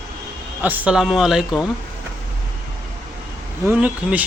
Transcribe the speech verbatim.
আসসালামু আলাইকুম। ইউনিক